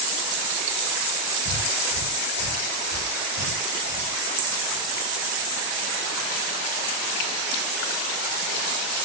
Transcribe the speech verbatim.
(no speech)